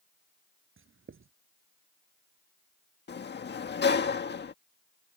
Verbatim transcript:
(no speech)